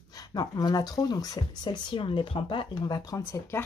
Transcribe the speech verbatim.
Non, on en a trop, donc celle-ci, on ne les prend pas. Et on va prendre cette carte